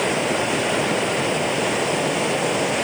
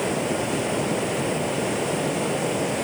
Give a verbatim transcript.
(no speech)